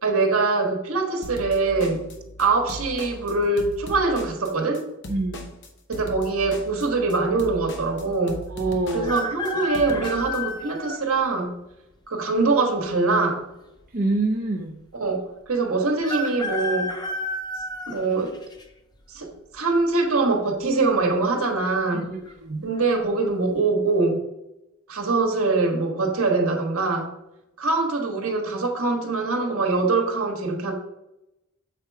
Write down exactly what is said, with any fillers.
아니 내가 그 필라테스를 아홉 시 부를 초반에 좀 갔었거든? 음. 근데 거기에 고수들이 많이 오는 것 같더라고. 오. 그래서 평소에 우리가 하던 그 필라테스랑 그 강도가 좀 달라. 음. 어, 그래서 뭐 선생님이 뭐, 뭐, 삼 셀 동안 뭐 버티세요 막 이런 거 하잖아. 근데 거기는 뭐 오고, 다섯을 뭐 버텨야 된다던가, 카운트도 우리는 다섯 카운트만 하는 거 막 여덟 카운트 이렇게 한